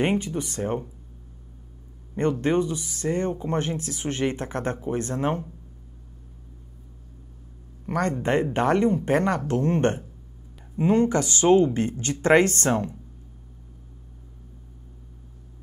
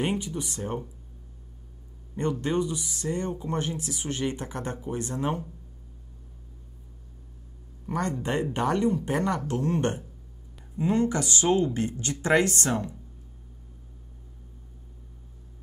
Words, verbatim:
Gente do céu. Meu Deus do céu, como a gente se sujeita a cada coisa, não? Mas dá-lhe um pé na bunda. Nunca soube de traição.